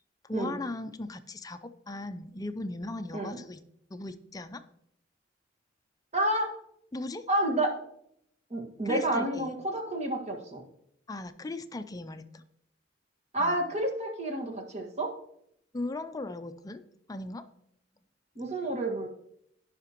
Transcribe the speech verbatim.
응. 보아랑 좀 같이 작업한 일본 유명한 응. 여가수 있- 누구 있지 않아? 아, 누구지? 아, 나, 내가 크리스탈 아는 건 K. 코다쿠미밖에 없어. 아, 나 크리스탈 K 말했다. 아, 아, 크리스탈 키이랑도 같이 했어? 그런 걸로 알고 있거든? 아닌가? 무슨 노래를?